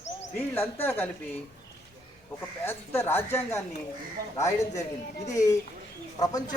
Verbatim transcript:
వీళ్ళంతా కలిపి ఒక పెద్ద రాజ్యాంగాన్ని రాయడం జరిగింది. ఇది ప్రపంచ